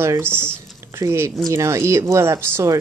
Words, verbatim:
colors create, you know, it will absorb